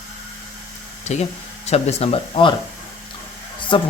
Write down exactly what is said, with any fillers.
ठीक है, छब्बीस नंबर। और सब